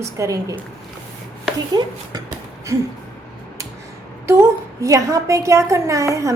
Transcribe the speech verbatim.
Use करेंगे, ठीक है। तो यहाँ पे क्या करना है, हम